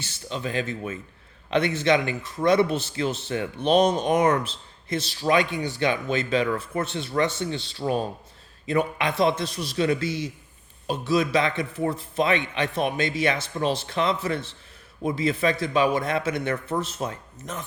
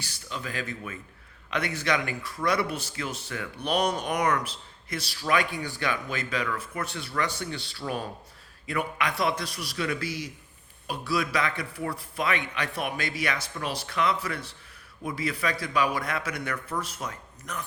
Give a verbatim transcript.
beast of a heavyweight. I think he's got an incredible skill set. Long arms. His striking has gotten way better. Of course, his wrestling is strong. You know, I thought this was going to be a good back-and-forth fight. I thought maybe Aspinall's confidence would be affected by what happened in their first fight. Nothing.